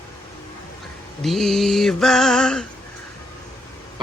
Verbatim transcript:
Di ba?